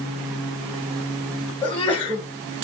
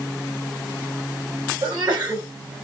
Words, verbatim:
(no speech)